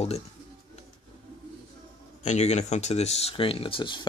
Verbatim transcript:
hold it, and you're going to come to this screen that says